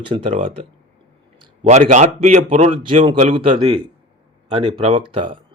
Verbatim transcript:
వచ్చిన తర్వాత వారికి ఆత్మీయ పునరుజ్జీవం కలుగుతుంది అని ప్రవక్త